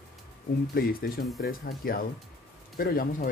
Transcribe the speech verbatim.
un PlayStation tres hackeado, pero ya vamos a ver